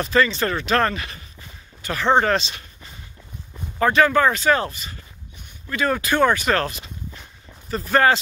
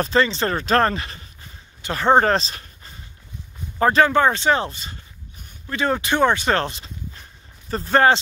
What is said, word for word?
things that are done to hurt us are done by ourselves. We do them to ourselves. The vast